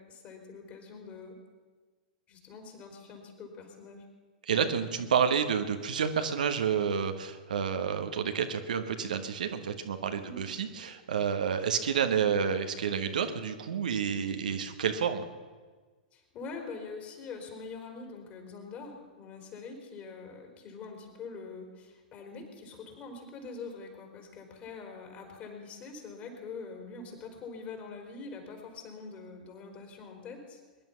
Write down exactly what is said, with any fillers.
Ça a été l'occasion de justement de s'identifier un petit peu au personnage. Et là, te tu me parlais de de plusieurs personnages, heu heu, autour desquels tu as pu un peu t'identifier. Donc là, tu m'as parlé de Buffy. Heu, est-ce qu'il y en a est-ce qu'il y en a eu d'autres du coup et et sous quelle forme? Ouais, bah, il y a aussi, heu, son meilleur ami donc heu, Xander dans la série qui, heu, qui joue un petit peu le bah, le mec qui se retrouve un petit peu désœuvré quoi. Parce qu'après, heu, après le lycée, c'est vrai que, heu, lui on sait pas trop où il va dans la vie, il a pas forcément de d'orientation en tête